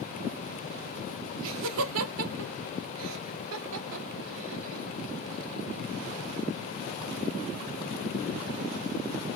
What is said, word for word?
(no speech)